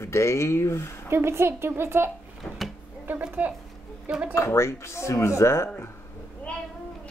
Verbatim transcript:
Dave. Duplicate, duplicate, duplicate, duplicate. Grape Suzette.